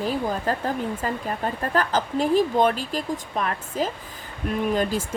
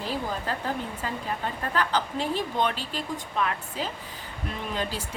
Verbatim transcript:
नहीं हुआ था, तब इंसान क्या करता था, अपने ही बॉडी के कुछ पार्ट से डिस्टेंस